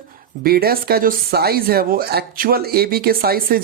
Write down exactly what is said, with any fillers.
B dash का जो size है वो एक्चुअल ए बी के साइज से